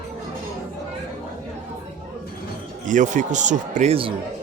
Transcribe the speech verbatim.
E eu fico surpreso